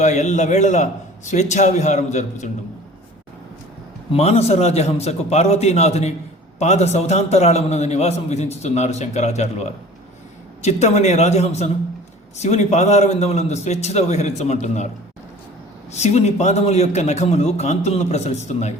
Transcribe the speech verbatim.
ఎల్లవేళలా స్వేచ్ఛావిహారం జరుపుచుండుము. మానసరాజహంసకు పార్వతీనాథుని పాద సౌధాంతరాళమునందు నివాసం విధించుతున్నారు శంకరాచార్యులు వారు. చిత్తమనే రాజహంసను శివుని పాదారవిందములందు స్వేచ్ఛతో విహరించమంటున్నారు. శివుని పాదముల యొక్క నఖములు కాంతులను ప్రసరిస్తున్నాయి.